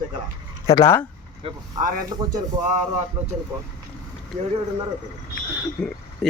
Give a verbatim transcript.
ఎట్లా ఆరు గంటలకు వచ్చానుకో ఆరు అట్లా వచ్చానుకో ఏడు ఏడున్నర అవుతుంది.